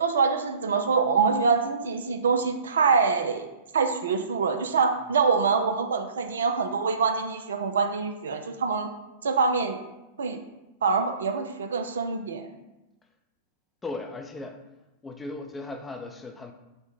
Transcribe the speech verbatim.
说实话，就是怎么说，我们学校经济系东西太太学术了，就像你知道，我们我们本科已经有很多微观经济学、宏观经济学了，就他们这方面会反而也会学更深一点。对，而且我觉得我最害怕的是他